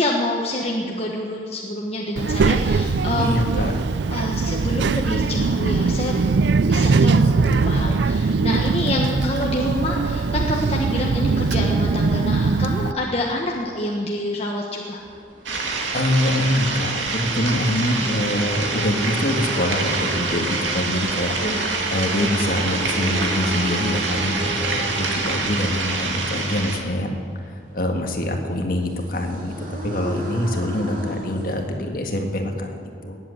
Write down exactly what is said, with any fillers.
Ya mau sharing juga dulu sebelumnya dengan saya, mmm, eee, sebelum lebih jauh ya, saya misalkan untuk paham. Nah ini yang kalau di rumah, kan kamu tadi bilang ini kerjaan rumah tangga. Nah, kamu ada anak nggak yang dirawat juga? Eee, ini Kak, kebetulan ini, eee, udah bekerja di sekolah ya, udah gede gitu kan, jadi kayak, eee, dia bisa ngurusin dirinya sendiri dan lain-lain, gitu aja dan itu aja maksudnya yang, eee, masih aku ini gitu kan, gitu. Tapi kalau ini sebenarnya udah enggak, dia udah gede, udah S M P lah Kak, gitu.